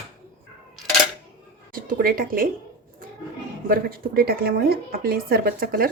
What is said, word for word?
तुकडे टाकले, बर्फाचे तुकडे टाकल्यामुळे आपले सरबतचा कलर